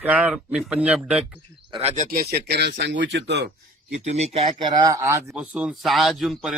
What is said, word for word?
नमस्कार, मी पंजाब डक राज्यातल्या शेतकऱ्यांना सांगू इच्छितो की तुम्ही काय करा, आजपासून सहा जून पर्यंत